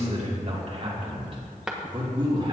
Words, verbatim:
that have not happened, but will